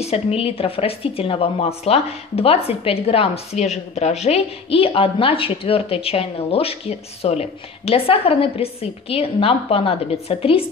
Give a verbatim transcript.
пятьдесят миллилитров растительного масла, двадцать пять грамм свежих дрожжей и одна четвертая чайной ложки соли. Для сахарной присыпки нам понадобится триста